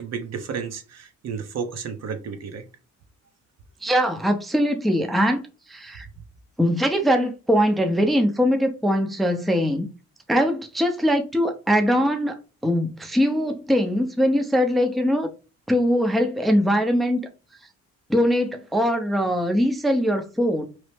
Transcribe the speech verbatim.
a big difference in the focus and productivity, right? Yeah, absolutely. And very valid point and very informative points you are saying. I would just like to add on a few things when you said, like, you know, to help environment donate or uh, resell your phone.